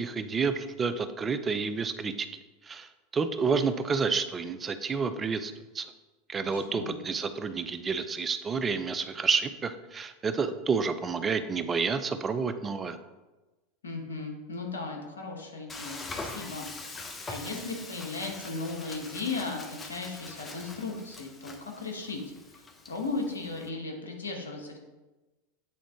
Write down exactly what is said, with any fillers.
Их идеи обсуждают открыто и без критики. Тут важно показать, что инициатива приветствуется. Когда вот опытные сотрудники делятся историями о своих ошибках, это тоже помогает не бояться пробовать новое. Мгм. Ну да, это хорошая идея, спасибо. А если появляется новая идея, отличающаяся от инструкции, то как решить, пробовать ее или придерживаться